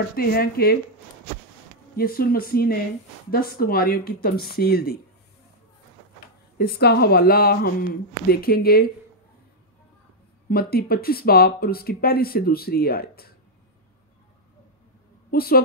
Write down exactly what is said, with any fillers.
पढ़ते हैं कि यीशु मसीह ने दस कुंवारियों की तमसील दी। इसका हवाला हम देखेंगे मत्ती पच्चीस बाब और उसकी पहली से दूसरी आयत। उस वक्त